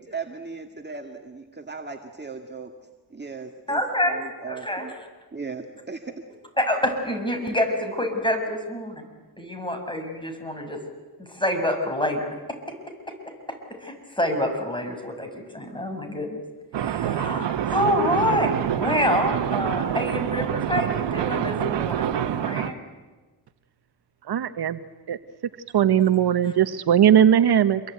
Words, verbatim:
Stepping into that, because I like to tell jokes. Yes. Okay. Uh, okay. Yeah. you, you got some quick jokes this morning? Do you want, or you just want to just save up for later? Save up for later is what they keep saying. Oh my goodness. All right. Well, uh, Aiden Rivers, how you doing this morning? I am at six twenty in the morning, just swinging in the hammock.